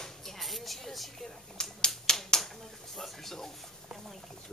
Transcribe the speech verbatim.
Yeah, and then she goes, she'd go back and she'd like, I'm like, slap yourself. I'm like,